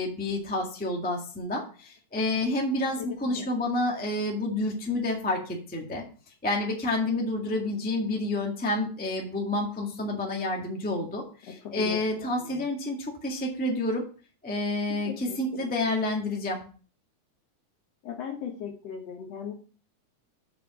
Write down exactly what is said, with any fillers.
bir tavsiye oldu aslında. Eee, hem biraz bu konuşma bana, eee, bu dürtümü de fark ettirdi. Yani ve kendimi durdurabileceğim bir yöntem, eee, bulmam konusunda da bana yardımcı oldu. Eee, Yapabilirsin. tavsiyelerin için çok teşekkür ediyorum. Eee, Teşekkür kesinlikle ederim. değerlendireceğim. Ya ben teşekkür ederim. Kendine